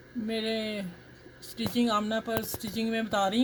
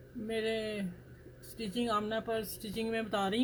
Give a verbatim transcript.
मेरे स्टिचिंग आमना पर स्टिचिंग में बता रही